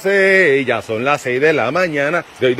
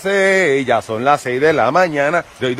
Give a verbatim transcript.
Ya son las seis de la mañana de hoy.